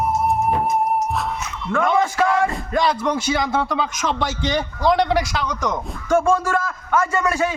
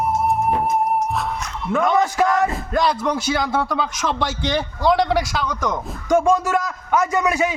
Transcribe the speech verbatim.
নমস্কার রাজবংশী রান্ধনা তোমাকে সবাইকে অনেক অনেক স্বাগত। তো বন্ধুরা আজ আমি সেই